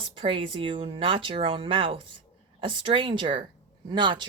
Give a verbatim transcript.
praise you, not your own mouth, a stranger, not